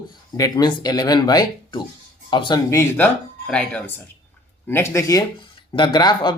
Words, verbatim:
That means eleven by two. Option B is the right answer. Next देखिए, the graph of